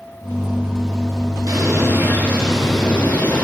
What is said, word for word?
(no speech)